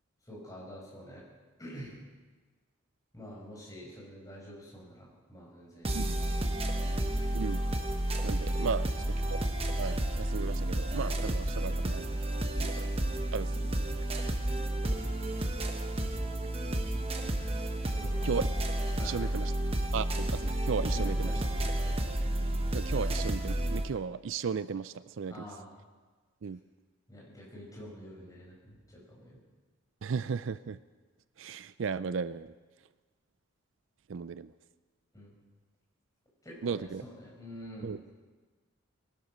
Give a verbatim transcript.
そうか、だからそうね。まあ、もしそれで大丈夫そうなら、まあ全然。うん。なんで、まあ、ちょっと今日、休みましたけど、まあ、多分明日なんかね。あるっす。今日は一緒に寝てました。あ、今日は一緒に寝てました。今日は一緒に寝て、ね、今日は一生寝てました。それだけです。うん。いや、逆に今日も夜寝れなくなっちゃうかもよ。いや、まあ、だめだめ。でも寝れます。うん。どうだったっけ？うん。